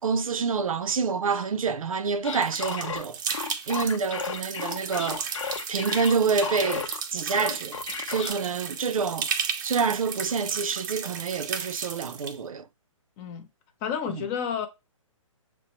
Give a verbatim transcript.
公司是那种狼性文化很卷的话，你也不敢休很久，因为你的可能你的那个评分就会被挤下去，所以可能这种虽然说不限期，实际可能也就是休两周左右。嗯，反正我觉得